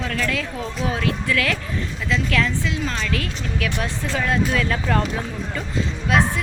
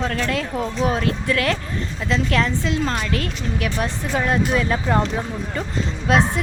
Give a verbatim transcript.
ಹೊರಗಡೆ ಹೋಗೋರಿದ್ದರೆ ಅದನ್ನು ಕ್ಯಾನ್ಸಲ್ ಮಾಡಿ. ನಿಮಗೆ ಬಸ್ಗಳದ್ದು ಎಲ್ಲ ಪ್ರಾಬ್ಲಮ್ ಉಂಟು. ಬಸ್